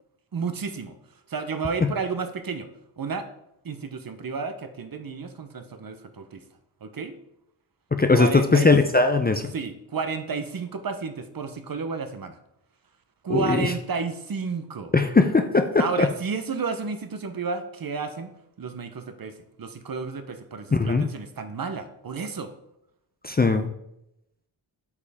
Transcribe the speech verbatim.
Muchísimo. O sea, yo me voy a ir por algo más pequeño. Una institución privada que atiende niños con trastorno del espectro autista. ¿Ok? Ok, o sea, está especializada en eso. Sí, cuarenta y cinco pacientes por psicólogo a la semana. cuarenta y cinco. Ahora, si eso lo hace una institución privada, ¿qué hacen los médicos de P S? Los psicólogos de P S. Por eso es que la Uh-huh. atención es tan mala. Por eso. Sí.